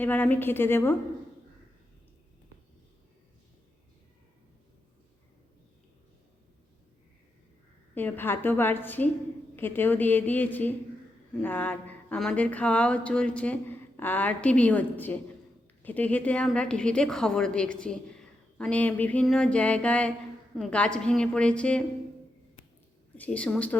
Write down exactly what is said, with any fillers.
এবার আমি খেতে দেব। এবার ভাতও বাড়ছি, খেতেও দিয়ে দিয়েছি, আর আমাদের খাওয়াও চলছে, আর টিভি হচ্ছে। খেতে খেতে আমরা টিভিতে খবর দেখছি, মানে বিভিন্ন জায়গায় গাছ ভেঙে পড়েছে, সেই সমস্ত